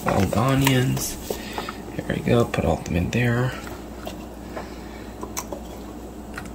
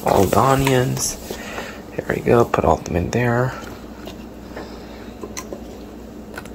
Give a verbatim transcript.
all the onions. There we go, put all of them in there.